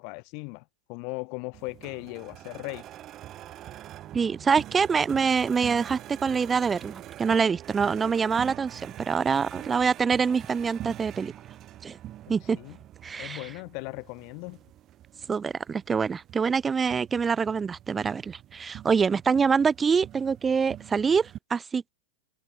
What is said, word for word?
papá de Simba. ¿Cómo, cómo fue que llegó a ser rey? Sí, ¿sabes qué? Me, me, me dejaste con la idea de verlo, que no la he visto, no, no me llamaba la atención, pero ahora la voy a tener en mis pendientes de película. Sí, es buena, te la recomiendo. Súper, Andrés, qué buena, qué buena que me, que me la recomendaste para verla. Oye, me están llamando aquí, tengo que salir, así